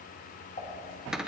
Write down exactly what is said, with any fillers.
(no speech)